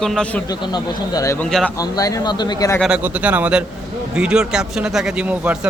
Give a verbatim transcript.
কন্যা সূর্যকন্যা বসুন্ধরা এবং যারা অনলাইনের মাধ্যমে কেনাকাটা করতে চান আমাদের ভিডিওর ক্যাপশনে থাকা জিমো হোয়াটসঅ্যাপ